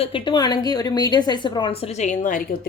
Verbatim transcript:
കിട്ടുവാണെങ്കിൽ ഒരു medium size പ്രോൺസിൽ ചെയ്യുന്നതായിരിക്കും ഒത്തിരി